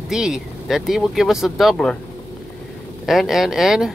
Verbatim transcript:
D. That D will give us a doubler. N, N, N.